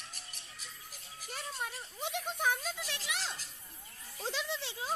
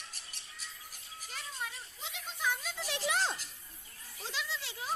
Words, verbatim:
वो देखो सामने तो देख लो, उधर तो देख लो।